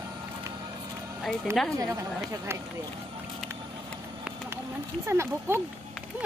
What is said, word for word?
Ay, tindahan na lang. Ano siya kahit kuya. Nakuman, saan nabukog?